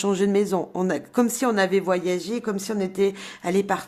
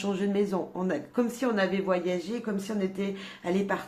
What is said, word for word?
changé de maison. On a, comme si on avait voyagé, comme si on était allé partir